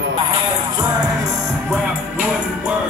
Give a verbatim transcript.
I had a dream, rap wouldn't work.